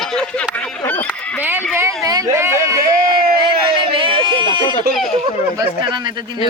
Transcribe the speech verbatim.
bell bell bell bell बस करा नाही तर तिने